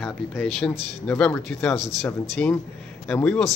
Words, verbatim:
Happy Patient, November two thousand seventeen, and we will